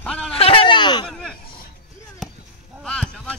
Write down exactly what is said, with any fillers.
好了，来了。啊，小八。